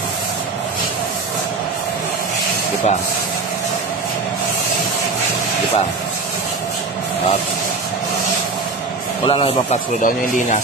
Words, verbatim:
Di pa. Di pa. At wala na ibang flat screw daw nyo, hindi na.